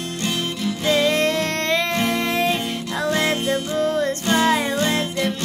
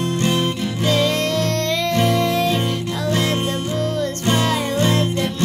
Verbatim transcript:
(no speech)